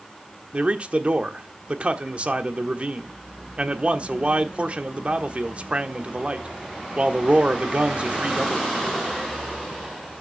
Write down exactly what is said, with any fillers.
They reached the door, the cut in the side of the ravine, and at once a wide portion of the battlefield sprang into the light, while the roar of the guns was redoubled.